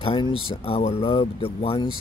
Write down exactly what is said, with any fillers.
times our loved ones